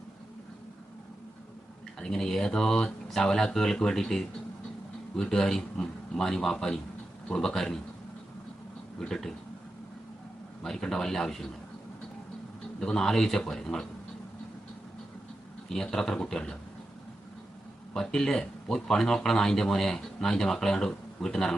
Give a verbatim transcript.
അതിങ്ങനെ ഏതോ ചവലാക്കുകൾക്ക് വേണ്ടിയിട്ട് വീട്ടുകാരെയും ഉമ്മാനെയും വാപ്പാനെയും കുടുംബക്കാരനെയും വിട്ടിട്ട് മരിക്കേണ്ട വല്ല ആവശ്യമില്ല. ഇതൊക്കെ ഒന്ന് ആലോചിച്ചാൽ പോരെ നിങ്ങൾക്ക്? ഇനി എത്ര എത്ര കുട്ടികളുണ്ട്? പറ്റില്ലേ? പോയി പണി നോക്കണം നായിൻ്റെ മോനെ, നായിൻ്റെ മക്കളെ കണ്ട് വീട്ടിൽ നിന്ന് ഇറങ്ങണം.